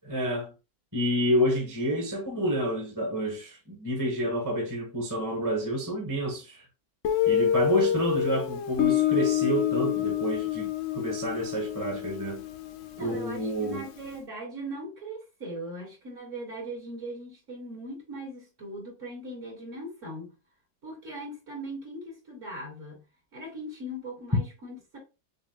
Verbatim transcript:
É, e hoje em dia isso é comum, né? Os, da- os níveis de analfabetismo funcional no Brasil são imensos. E ele vai mostrando já como isso cresceu tanto depois de começar nessas práticas, né? Não, eu acho que na O... verdade não cresceu. Eu acho que na verdade hoje em dia a gente tem muito mais estudo para entender a dimensão. Porque antes também quem que estudava? Era quem tinha um pouco mais de condição.